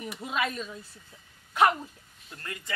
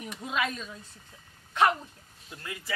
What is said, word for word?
हुराइले रहिसक्यो खाऊ त मिर्चा